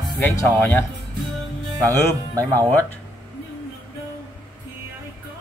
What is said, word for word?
gánh sò nha, vàng ươm bảy màu hết.